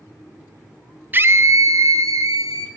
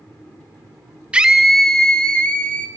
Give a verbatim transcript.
(no speech)